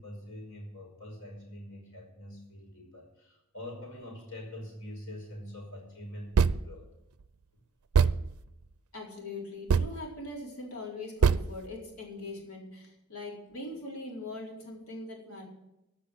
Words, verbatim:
Pursuing a purpose actually make happiness feel deeper. Overcoming obstacles gives a sense of achievement and growth. Absolutely. True happiness isn't always comfort, it's engagement, like being fully involved in something that matters.